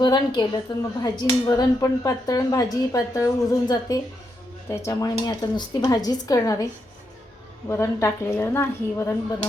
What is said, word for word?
वरण केलं तर मग भाजी वरण पण पातळ भाजी पातळ उरून जाते, त्याच्यामुळे मी आता नुसती भाजीच करणार आहे, वरण टाकलेलं नाही. वरण बनव